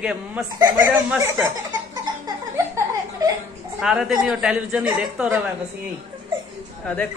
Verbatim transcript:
मस्त मजा मस्त सारा दिन यो टेलीविजन ही देखते रहा बस यही देख